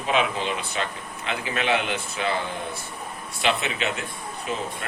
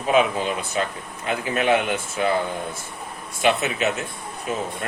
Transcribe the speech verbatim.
சூப்பராக இருக்கும் அதோட ஸ்டாக்கு. அதுக்கு மேலே அதில் ஸ்டஃப் இருக்காது. ஸோ